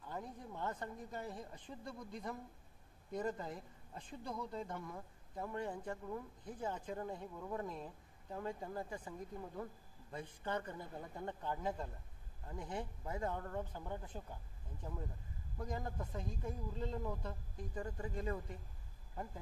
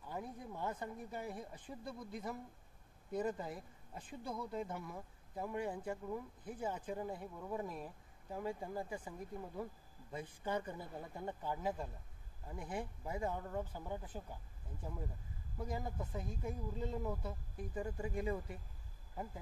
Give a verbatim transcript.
आणि जे महासांगिक आहे हे अशुद्ध बुद्धिझम पेरत आहे, अशुद्ध होत आहे धम्म. त्यामुळे यांच्याकडून हे जे आचरण आहे हे बरोबर नाही आहे. त्यामुळे त्यांना त्या संगीतीमधून बहिष्कार करण्यात आला, त्यांना काढण्यात आलं. आणि हे बाय द ऑर्डर ऑफ सम्राट अशोका यांच्यामुळे. मग यांना तसंही काही उरलेलं नव्हतं, ते इतरत्र गेले होते. आणि